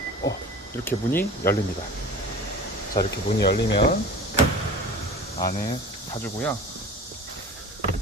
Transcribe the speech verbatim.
어, 이렇게 문이 열립니다. 자, 이렇게 문이 열리면 안에 봐주고요.